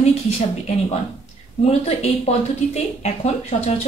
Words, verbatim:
হিসাব বিজ্ঞানীগণ। মূলত এই পদ্ধতিতে এখন সচরাচর